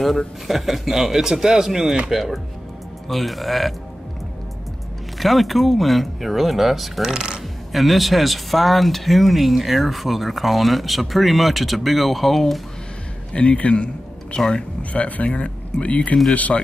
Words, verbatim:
hundred? No, it's a thousand milliamp hour. Look at that. Kind of cool, man. Yeah, really nice screen. And this has fine-tuning airflow, they're calling it. So pretty much it's a big old hole, and you can, sorry, fat fingering it, but you can just like